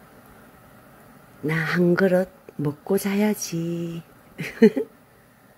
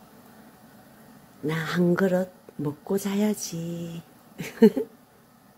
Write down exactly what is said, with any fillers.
나 한 그릇 먹고 자야지.